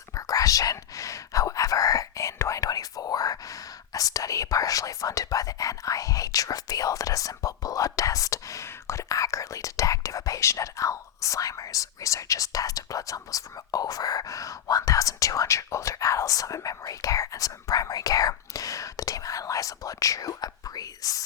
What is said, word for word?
progression. However, in twenty twenty-four, a study partially funded by the N I H revealed that a simple blood test could accurately detect if a patient had Alzheimer's. Researchers tested blood samples from over one thousand two hundred older adults, some in memory care and some in primary care. The team analyzed the blood through a pre